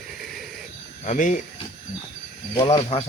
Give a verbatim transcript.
আমি বলার ভাষা